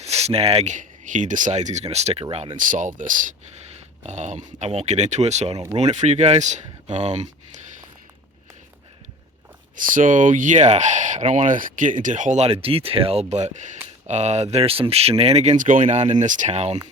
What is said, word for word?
snag, he decides he's going to stick around and solve this. Um, I won't get into it so I don't ruin it for you guys. Um, so yeah, I don't want to get into a whole lot of detail, but uh, there's some shenanigans going on in this town.